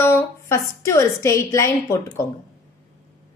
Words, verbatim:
First ஒரு straight line போட்டுக்கோங்க.